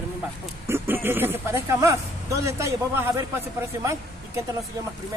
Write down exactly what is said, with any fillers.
Que se parezca más. Dos detalles, vamos a ver cuál se parece más y quién te lo enseñó más primero.